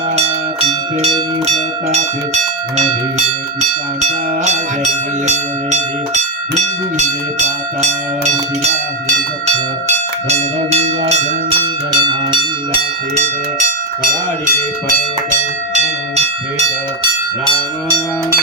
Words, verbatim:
तेरी प्रतापे हरे कृष्णा जय जय जय गुंगुरे पाता उदिला निर्दप्त बलरविवादनी धर्मानी लाखेद कराड़िले पर्वत उच्छेद राम राम